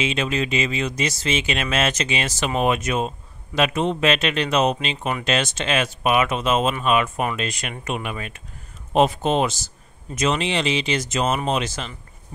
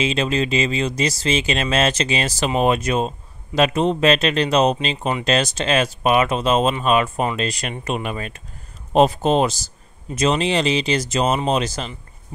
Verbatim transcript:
A E W debut this week in a match against Samoa Joe. The two battled in the opening contest as part of the Owen Hart Foundation tournament. Of course, Johnny Elite is John Morrison.